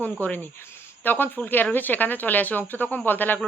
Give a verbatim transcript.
Phone করেনি। তখন ফুলকি আর রোহিত সেখানে চলে আসে। অংশু তখন বলতে লাগলো,